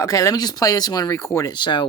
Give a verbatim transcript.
Okay, let me just play this one and record it. So